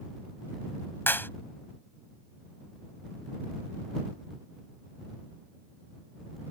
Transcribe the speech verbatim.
(no speech)